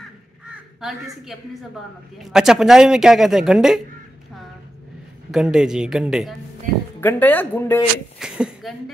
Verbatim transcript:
हर किसी की अपनी ज़बान होती है। अच्छा पंजाबी में क्या कहते हैं? गंडे? हाँ। गंडे जी, गंडे गंडे या गुंडे? गंडे।